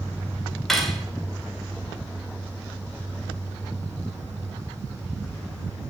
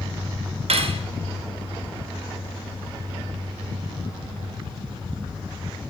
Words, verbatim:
(no speech)